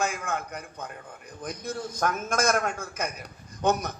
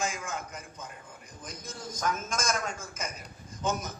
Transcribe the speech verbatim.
ആൾക്കാരും പറയണോ അറിയാം, വലിയൊരു സങ്കടകരമായിട്ടൊരു കാര്യമാണ്. ഒന്ന്,